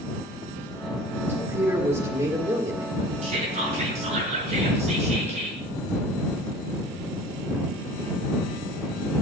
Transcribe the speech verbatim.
Peter was made a millionaire. Shape function select J F C C key.